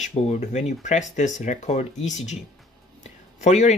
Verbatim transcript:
dashboard when you press this record E C G. For your